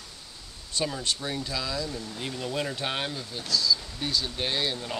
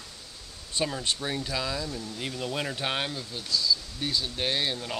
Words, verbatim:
summer and springtime, and even the winter time if it's a decent day, and then